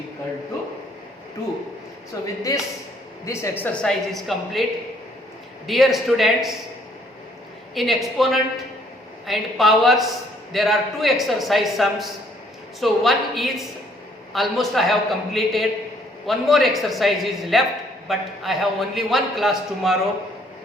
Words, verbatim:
equal to two. So with this, this exercise is complete. Dear students, in exponent and powers there are two exercise sums. So one is almost I have completed. One more exercise is left, but I have only one class tomorrow.